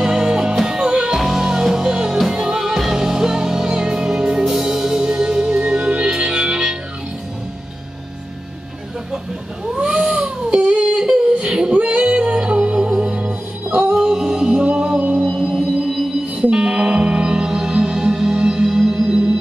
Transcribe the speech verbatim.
It's